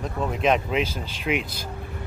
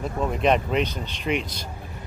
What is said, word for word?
Look what we got, Grayson Streets.